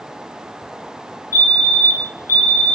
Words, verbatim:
(no speech)